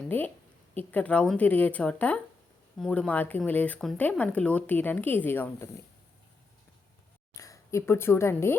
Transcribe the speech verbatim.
అండి ఇక్కడ రౌండ్ తిరిగే చోట మూడు మార్కింగ్ వేసుకుంటే మనకి లోతు తీయడానికి ఈజీగా ఉంటుంది. ఇప్పుడు చూడండి